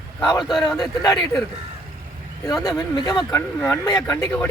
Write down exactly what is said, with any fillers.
காவல்துறை வந்து திண்டாடிக்கிட்டு இருக்குது. இது வந்து மிக கண் வன்மையாக கண்டிக்கக்கூடிய